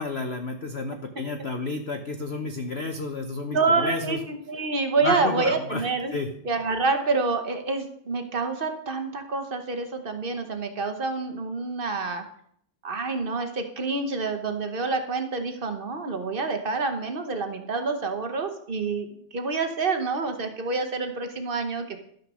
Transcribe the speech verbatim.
la la metes en una pequeña tablita, que estos son mis ingresos, estos son mis No, sí, egresos, sí, sí, voy a bajo voy a para para tener sí. que agarrar, pero e es me causa tanta cosa hacer eso también, o sea, me causa un una, ay no, ese cringe de donde veo la cuenta y dijo: "No, lo voy a dejar a menos de la mitad los ahorros, ¿y qué voy a hacer?", ¿no? O sea, ¿qué voy a hacer el próximo año? Que